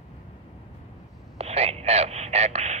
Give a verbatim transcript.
C S X